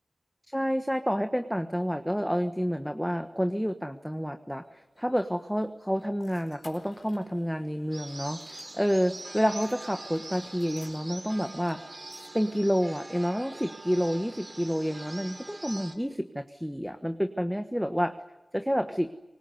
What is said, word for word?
ใช่ ๆ ต่อให้เป็นต่างจังหวัด ก็คือเอาจริง ๆ เหมือนแบบว่าคนที่อยู่ต่างจังหวัดอะ ถ้าเผื่อเขา เขา เขาทำงานอะ เขาก็ต้องเข้ามาทำงานในเมืองเนาะ เออ เวลาเขาจะขับรถมาทีอะ อย่างน้อยมันก็ต้องแบบว่าเป็นกิโลอะ อย่างน้อยก็ต้อง สิบ กิโล ยี่สิบ กิโล อย่างน้อยมันก็ต้องประมาณ ยี่สิบ นาทีอะ มันเป็นไปไม่ได้ที่แบบว่าจะแค่แบบ สิบ